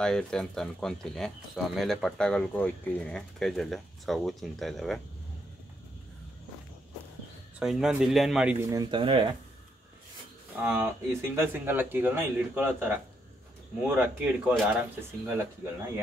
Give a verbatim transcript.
ಆಗಿರುತ್ತೆ ಅಂತ ಅನ್ಕೊತೀನಿ. ಸೊ ಆಮೇಲೆ ಪಟ್ಟಗಳಿಗೂ ಇಕ್ಕಿದ್ದೀನಿ ಕೇಜಲ್ಲಿ. ಸೊ ಅವು ತಿಂತಾಯಿದ್ದಾವೆ. ಸೊ ಇನ್ನೊಂದು ಇಲ್ಲೇನು ಮಾಡಿದ್ದೀನಿ ಅಂತಂದರೆ ಈ ಸಿಂಗಲ್ ಸಿಂಗಲ್ ಅಕ್ಕಿಗಳನ್ನ ಇಲ್ಲಿ ಹಿಡ್ಕೊಳ್ಳೋ ಥರ ಮೂರು ಅಕ್ಕಿ ಹಿಡ್ಕೊಳ್ಳೋದು ಆರಾಮ್ಸೆ ಸಿಂಗಲ್ ಅಕ್ಕಿಗಳನ್ನ.